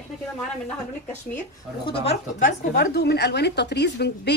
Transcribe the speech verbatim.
احنا كده معانا منها لون الكشمير. وخدوا بالكم بالكم برده من الوان التطريز